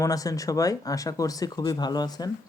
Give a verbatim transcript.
কেমন আছেন সবাই? আশা করছি খুবই ভালো আছেন।